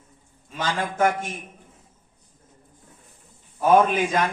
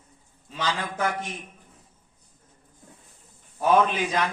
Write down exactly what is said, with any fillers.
मानवता की और ले जाने